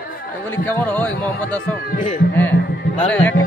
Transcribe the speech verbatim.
এগুলি কেমন হয় মোহাম্মদ হাসান? হ্যাঁ, ভালো।